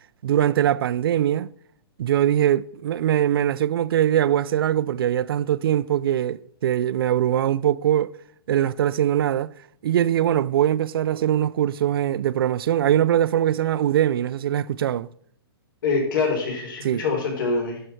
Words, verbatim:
Durante la pandemia, yo dije, me, me- me nació como que la idea, voy a hacer algo porque había tanto tiempo que, que me abrumaba un poco el no estar haciendo nada. Y yo dije, bueno, voy a empezar a hacer unos cursos eh, de programación. Hay una plataforma que se llama Udemy, no sé si la has escuchado. Eh, claro, sí, sí, sí, escucho Sí. bastante de mí.